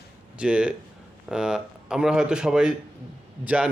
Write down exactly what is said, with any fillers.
যে আমরা হয়তো সবাই জানি